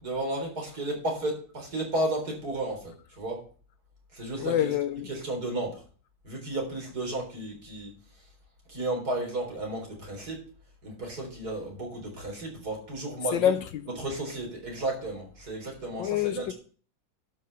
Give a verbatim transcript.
d'avoir l'araignée parce qu'elle est pas faite, parce qu'elle est pas adaptée pour eux en fait, tu vois. C'est juste ouais, le... une question de nombre. Vu qu'il y a plus de gens qui, qui, qui ont par exemple un manque de principe, une personne qui a beaucoup de principes va toujours mal notre société. Exactement, c'est exactement ouais, ça. C'est